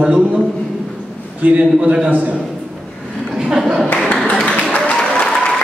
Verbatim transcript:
Alumnos quieren otra canción.